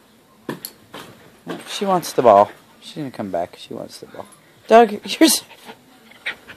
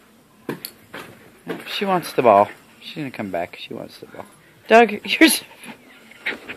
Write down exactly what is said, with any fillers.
She wants the ball. She's gonna come back. She wants the ball. Doug, you're...